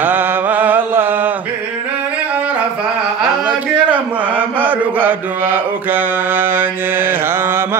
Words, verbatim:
الله من عرفة أجر محمد قد وأكاني